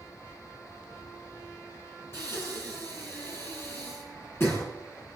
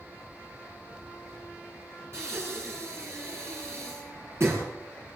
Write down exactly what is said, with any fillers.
(no speech)